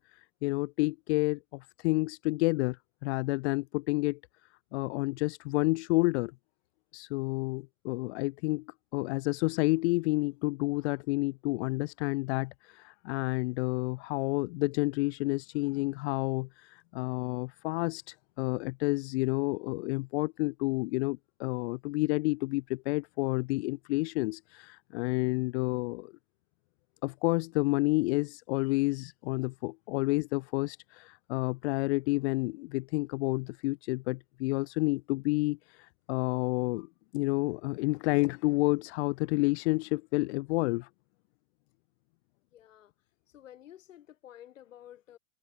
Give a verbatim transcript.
you know take care of things together rather than putting it uh, on just one shoulder. So uh, I think uh, as a society we need to do that, we need to understand that, and uh, how the generation is changing, how uh, fast uh, it is, you know uh, important to, you know uh, to be ready, to be prepared for the inflations. And uh, of course the money is always on the fo- always the first uh, priority when we think about the future, but we also need to be uh, you know uh, inclined towards how the relationship will evolve. Yeah. So when you said the point about uh,